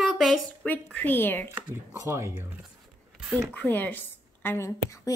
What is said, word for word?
base required. Requires. Requires. I mean, we